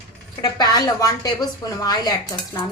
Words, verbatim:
ఇక్కడ ప్యాన్లో one table spoon oil add చేస్తున్నాను.